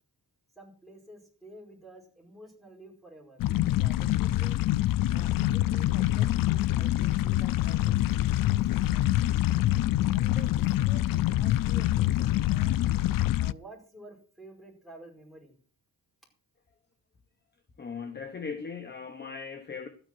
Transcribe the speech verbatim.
Some places stay with us emotionally forever. Yeah, definitely. Uh, visiting the best place also feel like a visiting home. And uh, let me ask you a question. Uh, uh, what's your favorite travel memory? Uh, definitely, uh, my favorite